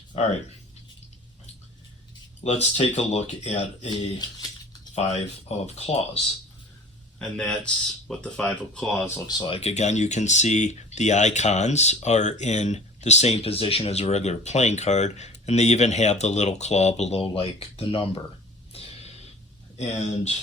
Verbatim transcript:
All right, let's take a look at a five of claws. And that's what the five of claws looks like. Again, you can see the icons are in the same position as a regular playing card, and they even have the little claw below like the number. And